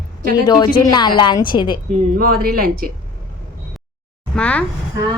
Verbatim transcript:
ఈ రోజు నా లంచ్ ఇది మోదరి లంచ్ మా